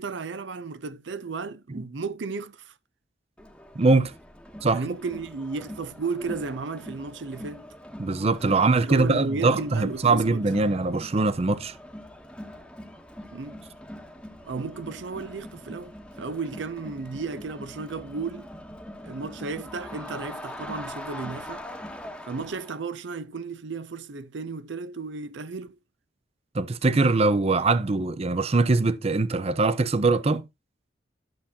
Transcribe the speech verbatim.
يقدر يلعب على المرتدات وهل- وممكن يخطف. ممكن. صح. يعني ممكن ي- يخطف جول كده زي ما عمل في الماتش اللي فات، بالظبط، لو عمل كده بقى يحاول الضغط يركن هيبقى صعب جدا الكروسات. يعني على برشلونة في الماتش. مم. او ممكن برشلونه هو اللي يخطف في الاول، في اول كام دقيقه كده برشلونه جاب جول، الماتش هيفتح، انتر هيفتح طبعا مش هيفضل يدافع، فالماتش هيفتح بقى، برشلونه هيكون اللي في ليها فرصه التاني والتالت ويتاهلوا. طب تفتكر لو عدوا يعني برشلونة كسبت انتر هتعرف تكسب دوري ابطال؟